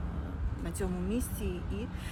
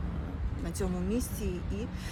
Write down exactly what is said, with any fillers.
на цьому місці і